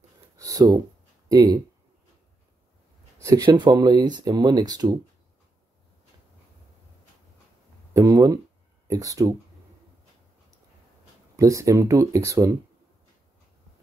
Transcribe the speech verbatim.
So A, section formula is M one X two, M one X two plus M two X one